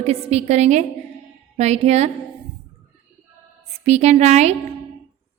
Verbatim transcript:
के स्पीक करेंगे, right here, speak and right.